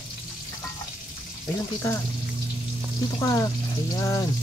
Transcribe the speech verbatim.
Ayun, tita. Dito ka. Ayan.